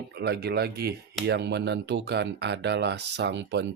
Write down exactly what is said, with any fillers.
lagi-lagi yang menentukan adalah Sang Pencipta.